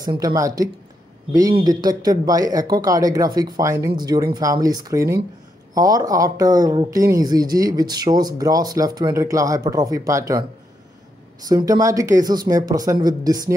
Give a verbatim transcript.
symptomatic, being detected by echocardiographic findings during family screening or after routine E C G which shows gross left ventricular hypertrophy pattern. Symptomatic cases may present with dyspnea